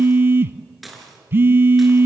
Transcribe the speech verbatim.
(no speech)